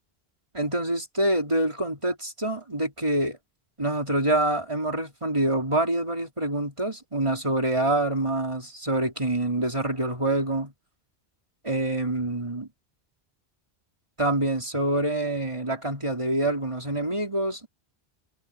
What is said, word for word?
Entonces te doy el contexto de que nosotros ya hemos respondido varias, varias preguntas, una sobre armas, sobre quién desarrolló el juego, em, también sobre la cantidad de vida de algunos enemigos